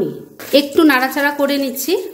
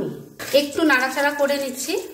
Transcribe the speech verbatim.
একটু নাড়াচাড়া করে নিচ্ছি।